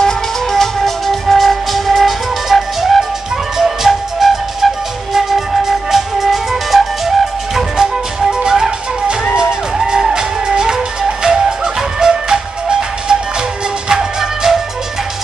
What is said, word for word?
(no speech)